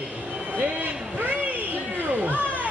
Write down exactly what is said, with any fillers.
In three, two, one.